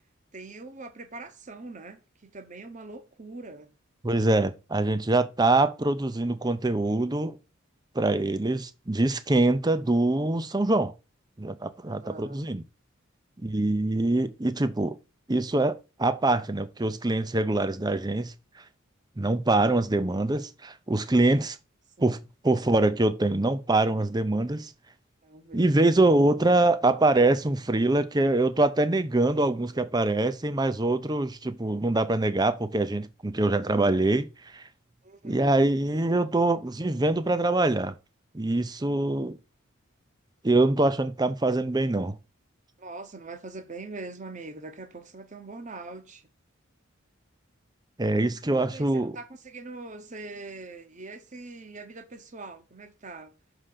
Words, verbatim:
Tem o- a preparação, né? Que também é uma loucura. Pois é, a gente já está produzindo conteúdo para eles de esquenta do São João. Já está já tá Aham. produzindo. E, e, tipo, isso é a parte, né? Porque os clientes regulares da agência não param as demandas, os clientes por, Sim, por fora que eu tenho não param as demandas, não e mesmo. vez ou outra aparece um freela que eu tô até negando alguns que aparecem, mas outros, tipo, não dá para negar porque a gente com quem eu já trabalhei, e Uhum. aí eu tô vivendo para trabalhar. E isso eu não tô achando que tá me fazendo bem, não. Nossa, não vai fazer bem mesmo, amigo. Daqui a pouco você vai ter um burnout. É isso que eu E, e você não acho. tá conseguindo. Você... E esse, e a vida pessoal, como é que tá?